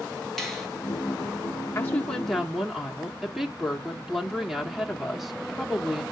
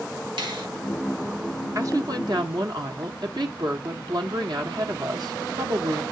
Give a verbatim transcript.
As we went down one aisle, a big bird went blundering out ahead of us, probably